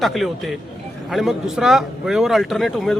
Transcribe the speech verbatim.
टाकले होते आणि मग दुसरा वेळेवर अल्टरनेट उमेदवार